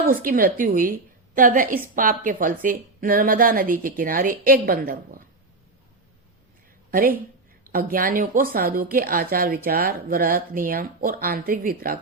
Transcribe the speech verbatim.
जब उसकी मृत्यु हुई तब वह इस पाप के फल से नर्मदा नदी के किनारे एक बंदर हुआ। अरे, अज्ञानियों को साधु के आचार विचार, व्रत, नियम और आंतरिक वितराग